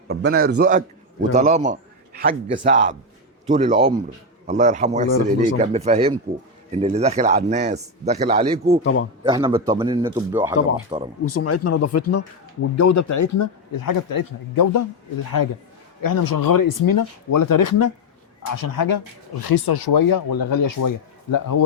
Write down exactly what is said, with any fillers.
ربنا يرزقك. وطالما حاج سعد طول العمر الله يرحمه ويحسن اليه كان مفهمكم ان اللي داخل على الناس داخل عليكم طبعا، احنا مطمنين ان انتوا بتبيعوا حاجه طبعا محترمه، وسمعتنا نظافتنا والجوده بتاعتنا، الحاجه بتاعتنا الجوده الحاجه، احنا مش هنغير اسمنا ولا تاريخنا عشان حاجه رخيصه شويه ولا غاليه شويه، لا هو